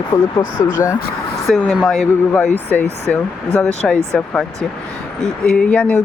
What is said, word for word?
Коли просто вже сил немає, вибиваюся із сил, залишаюся в хаті. І, і я не